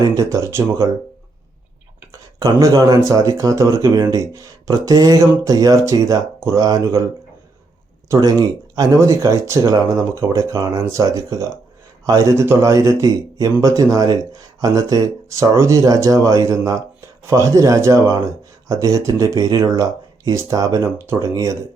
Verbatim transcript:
അതിൻ്റെ തർജ്ജമകൾ കണ്ണു കാണാൻ സാധിക്കാത്തവർക്ക് വേണ്ടി പ്രത്യേകം തയ്യാർ ചെയ്ത ഖുർആനുകൾ തുടങ്ങി അനവധി കാഴ്ചകളാണ് നമുക്കവിടെ കാണാൻ സാധിക്കുക. ആയിരത്തി തൊള്ളായിരത്തി എൺപത്തിനാലിൽ അന്നത്തെ സൗദി രാജാവായിരുന്ന ഫഹദ് രാജാവാണ് അദ്ദേഹത്തിൻ്റെ പേരിലുള്ള ഈ സ്ഥാപനം തുടങ്ങിയത്.